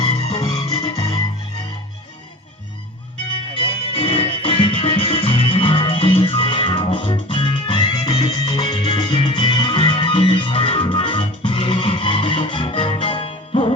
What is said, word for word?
(no speech)